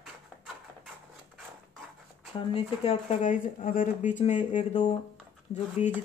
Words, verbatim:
छानने से क्या होता है गाइज, अगर बीच में एक दो जो बीज